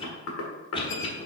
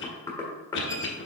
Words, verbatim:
(no speech)